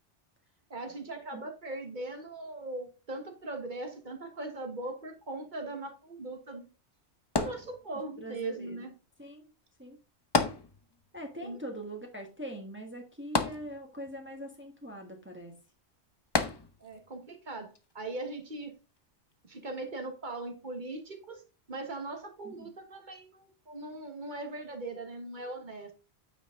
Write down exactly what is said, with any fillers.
É, a gente acaba perdendo tanto progresso, tanta coisa boa por conta da má conduta do nosso povo mesmo, né? Sim, sim. É, tem em todo lugar? Tem, mas aqui a coisa é mais acentuada, parece. É complicado. Aí a gente fica metendo pau em políticos, mas a nossa conduta também não, não, não é verdadeira, né? Não é honesta.